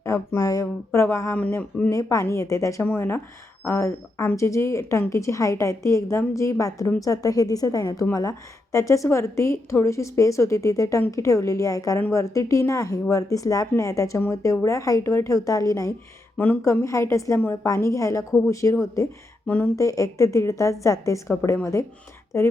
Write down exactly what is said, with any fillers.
प्रवाहाने पाणी येते. त्याच्यामुळे ना आमची जी टंकीची हाईट आहे ती एकदम जी बाथरूमचं आता हे दिसत आहे ना तुम्हाला, त्याच्याच वरती थोडीशी स्पेस होती, तिथे टंकी ठेवलेली आहे. कारण वरती टीन आहे, वरती स्लॅब नाही आहे, त्याच्यामुळे तेवढ्या हाईटवर ठेवता आली नाही. म्हणून कमी हाईट असल्यामुळे पाणी घ्यायला खूप उशीर होते, म्हणून ते एक ते दीड तास जातेच कपडेमध्ये. तरी